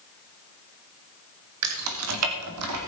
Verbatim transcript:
(no speech)